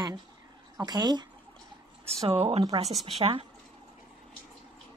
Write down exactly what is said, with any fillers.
Okay? So, on process pa siya.